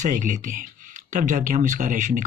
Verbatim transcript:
सेक लेते हैं, तब जाके हम इसका रेशो